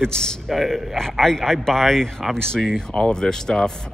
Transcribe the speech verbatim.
It's, uh, I, I buy, obviously, all of their stuff.